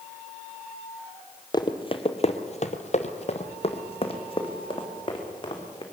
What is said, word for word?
(no speech)